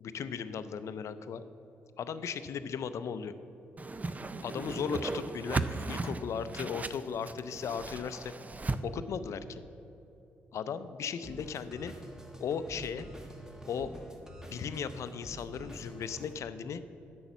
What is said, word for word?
Bütün bilim dallarına merakı var. Adam bir şekilde bilim adamı oluyor. Adamı zorla tutup üniversite, ilkokul artı ortaokul artı lise artı üniversite okutmadılar ki. Adam bir şekilde kendini o şeye, o bilim yapan insanların zümresine kendini